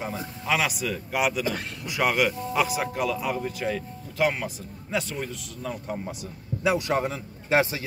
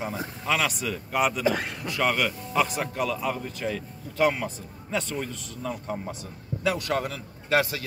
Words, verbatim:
Anası, qadını, uşağı, ağsaqqalı, ağbirçəyi utanmasın. Nə soydususundan utanmasın, nə uşağının dərsə